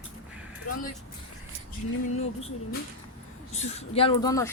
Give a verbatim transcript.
Bir anda cinli minli olduğu söyleniyor. Yusuf gel oradan da